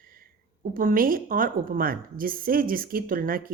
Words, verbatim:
उपमेय और उपमान, जिससे जिसकी तुलना की